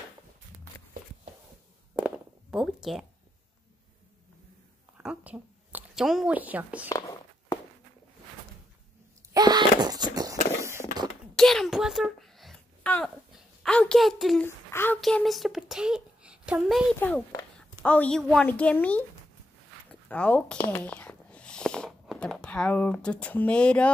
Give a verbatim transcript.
Bố trẻ. Ok. Chúng mua shot. Get him, brother. I'll, I'll get the, I'll get Mister Potato, Tomato. Oh, you want to get me? Okay. The power of the tomato.